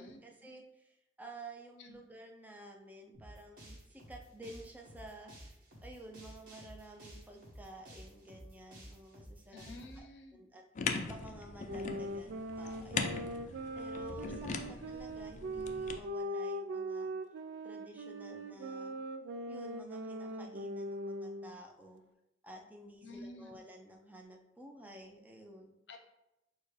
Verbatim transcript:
Kasi, ah, yung lugar namin parang sikat din siya sa ayun, mga mararaming pagkain, ganyan, mga masasarap na Hmm. kainan at baka nga madagdagan pa, ayun. Pero sana talaga hindi mawala yung mga tradisyonal na yun, mga kinakainan ng mga tao at hindi sila Hmm. mawalan ng hanapbuhay, ayun.